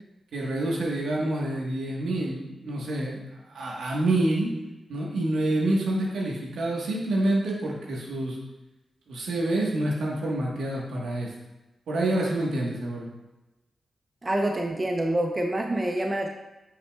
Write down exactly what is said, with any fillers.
que reduce, digamos, de diez mil, no sé, a, a mil, ¿no? Y nueve mil son descalificados simplemente porque sus, sus C Vs no están formateados para esto. Por ahí ahora sí me entiendes, seguro. Algo te entiendo. Lo que más me llama